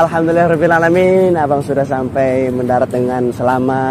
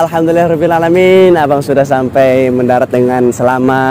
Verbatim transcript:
Alhamdulillahirabbil alamin, Abang sudah sampai mendarat dengan selamat.